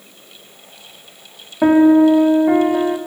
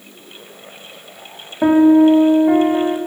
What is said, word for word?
(no speech)